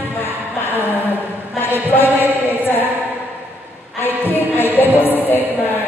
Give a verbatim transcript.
my, uh, my employment letter, I think I deposited my